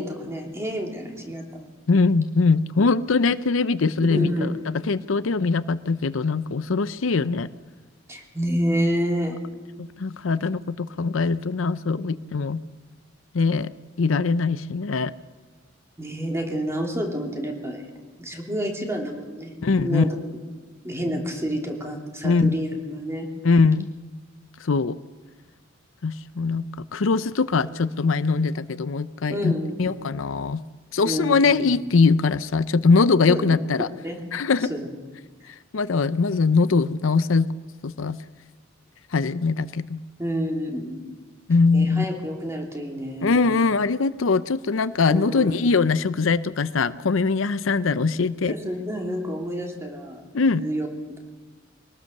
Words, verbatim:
とかね、ええみたいな感じだった。うんうん。ほんとね、テレビでそれ見た。なんか店頭では見なかったけど、なんか恐ろしいよね。ね体のこと考えるとな、そう言っても、ね、いられないしね。え。ねえ、だけど直そうと思ったらやっぱり食が一番だもんね。うんなんか変な薬とかサプリ薬がね。うん。そう。私もなんか黒酢とかちょっと前飲んでたけど、もう一回やってみようかな。お酢もね、いいって言うからさ、ちょっと喉が良くなったら、ね、まだは、まず喉を治さることが初めだけど。うん。うえ、ん。早く良くなるといいね。うんうん、ありがとう。ちょっとなんか喉にいいような食材とかさ、小耳に挟んだら教えて。それな、なんか思い出したらうん。言うよ。